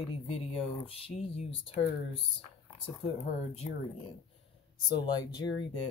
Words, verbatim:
video, she used hers to put her jewelry in. So like jewelry that